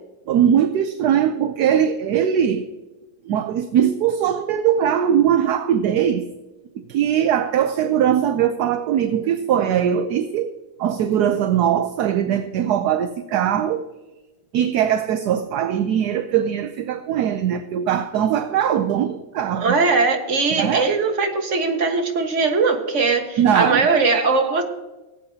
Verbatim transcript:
Foi muito estranho, porque ele, ele uma, me expulsou de dentro do carro numa rapidez que até o segurança veio falar comigo o que foi. Aí eu disse ao segurança, nossa, ele deve ter roubado esse carro e quer que as pessoas paguem dinheiro, porque o dinheiro fica com ele, né? Porque o cartão vai para o dono do carro. Ah, é, e né? Ele não vai conseguir muita gente com dinheiro, não, porque não. A maioria, ou